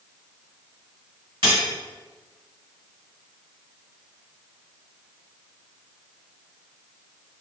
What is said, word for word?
(no speech)